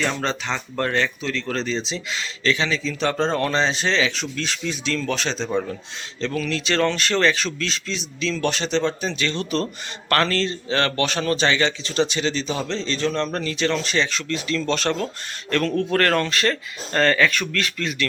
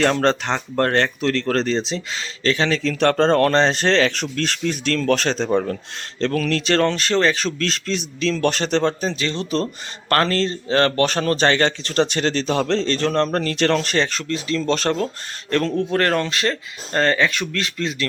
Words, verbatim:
আমরা থাক বা র্যাক তৈরি করে দিয়েছি। এখানে কিন্তু আপনারা অনায়াসে একশো বিশ পিস ডিম বসাতে পারবেন এবং নিচের অংশেও একশো বিশ পিস ডিম বসাতে পারতেন। যেহেতু পানির বসানো জায়গা কিছুটা ছেড়ে দিতে হবে, এই জন্য আমরা নিচের অংশে একশো পিস ডিম বসাবো এবং উপরের অংশে একশো বিশ পিস ডিম